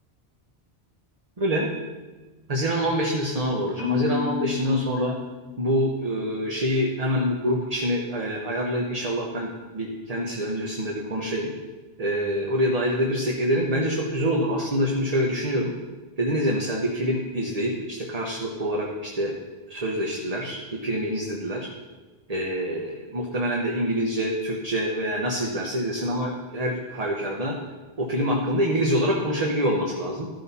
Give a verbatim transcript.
Öyle. Haziran'ın on beşinde sınava varacağım. Haziran'ın on beşinden sonra bu e, şeyi hemen bu grup işini e, ayarlayıp inşallah ben bir kendisiyle öncesinde bir konuşayım. E, oraya dahil edebilirsek edelim. Bence çok güzel olur. Aslında şimdi şöyle düşünüyorum. Dediniz ya mesela bir film izleyip işte karşılıklı olarak işte sözleştiler. Bir filmi izlediler. E, muhtemelen de İngilizce, Türkçe veya nasıl izlerse izlesin ama her halükarda o film hakkında İngilizce olarak konuşabiliyor olması lazım.